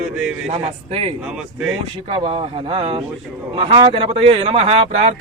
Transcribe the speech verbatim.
నమస్తే నమస్తే మూషిక వాహన మహాగణపతయే నమః. ప్రార్థన